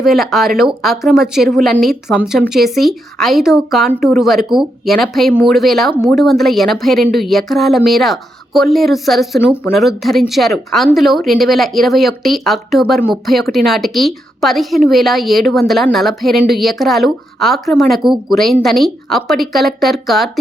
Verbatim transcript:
రెండు వేల ఆరులో అక్రమ చెరువులన్నీ ధ్వంసం చేసి ఐదో కాంటూరు వరకు ఎనభై మూడు వేల మూడు వందల ఎనభై రెండు ఎకరాల మేర కొల్లేరు సరస్సును పునరుద్ధరించారు. అందులో రెండు వేల ఇరవై ఒకటి అక్టోబర్ ముప్పై ఒకటి నాటికి పదిహేను వేల ఏడు వందల నలభై రెండు ఎకరాలు ఆక్రమణకు గురైందని అప్పటి కలెక్టర్ కార్తీ